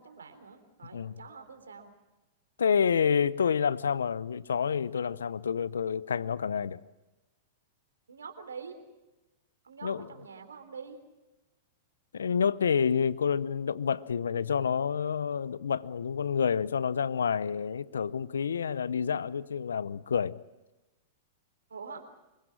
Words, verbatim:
chắc lạ hả? Hỏi ừ. chó nó có sao? Thế tôi làm sao mà chó thì tôi làm sao mà tôi tôi canh nó cả ngày được? Nhốt nó đi. Ông nhốt nó trong nhà của ông đi. Nhốt thì cô động vật thì phải là cho nó, động vật những con người phải cho nó ra ngoài hít thở không khí hay là đi dạo chứ chứ làm buồn cười. Ủa